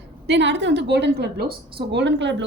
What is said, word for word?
தென் அடுத்து வந்து golden colour blouse. So golden colour blouse